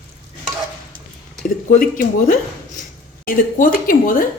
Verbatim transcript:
இது கொதிக்கும் போது இது கொதிக்கும் போது